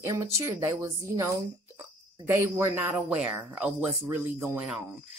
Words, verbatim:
immature. They was, you know, they were not aware of what's really going on.